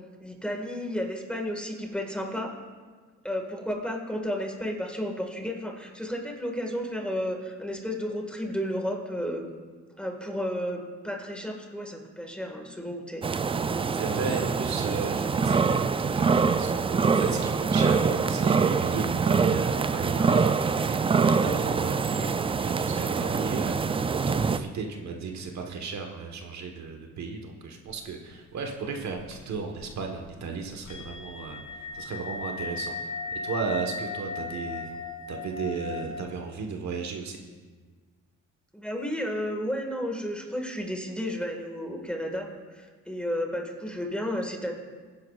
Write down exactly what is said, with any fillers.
l'Italie, il y a l'Espagne aussi qui peut être sympa. Euh, pourquoi pas, quand t'es en Espagne, partir au Portugal. Enfin, ce serait peut-être l'occasion de faire euh, un espèce de road trip de l'Europe euh, euh, pour euh, pas très cher, parce que ouais, ça coûte pas cher hein, selon où t'es. C'est vrai, en plus, euh, en fait, ce qui coûte cher, c'est les profiter, tu m'as dit que c'est pas très cher à changer de, de pays, donc je pense que ouais, je pourrais faire un petit tour en Espagne, en Italie, ça serait vraiment, euh, ça serait vraiment intéressant. Et toi, est-ce que toi, t'as des, t'avais des, euh, t'avais envie de voyager aussi? Bah oui, euh, ouais, non, je, je crois que je suis décidée, je vais aller au, au Canada. Et euh, bah du coup, je veux bien, euh, si t'as